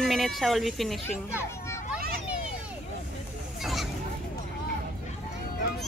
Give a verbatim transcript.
minutes I will be finishing.